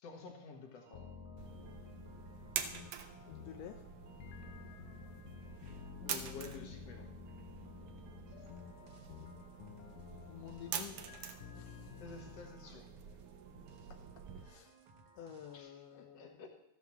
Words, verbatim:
cent trente de place, pardon. De l'air. Euh, ouais, de cycle. Mon égo. C'est ça, c'est sûr. Euh...